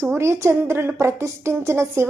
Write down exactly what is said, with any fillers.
సూర్యచంద్రులు ప్రతిష్ఠించిన శివ